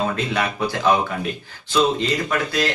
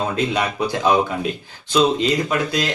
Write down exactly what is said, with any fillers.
లేకపోతే అవ్వకండి. సో ఏది పడితే